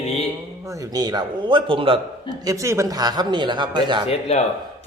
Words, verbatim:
นี่นี่แหละโอ้ยผมแบบเอฟซีเพิ่นถาครับนี่แหละครับอาจารย์เสร็จแล้ว